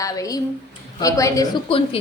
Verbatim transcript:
આવે ઈ એક વાર સુકૂનથી